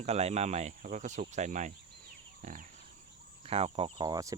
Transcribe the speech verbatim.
ก็ไหลมาใหม่แล้วก็สูบใส่ใหม่ข้าวขอขอสิบ